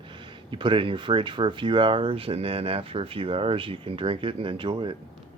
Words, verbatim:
You put it in your fridge for a few hours, and then after a few hours you can drink it and enjoy it.